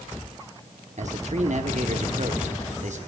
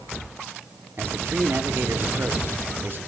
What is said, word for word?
As the three navigators approached, it was